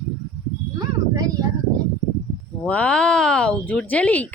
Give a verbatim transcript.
Wow, jute jelly.